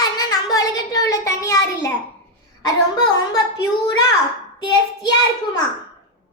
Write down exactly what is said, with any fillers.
ஆனால் நம்ம உலகத்தில் உள்ள தண்ணி ஆறு இல்லை, அது ரொம்ப ரொம்ப பியூரா டேஸ்டியாக இருக்குமா.